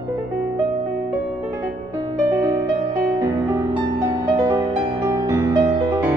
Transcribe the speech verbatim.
(no speech)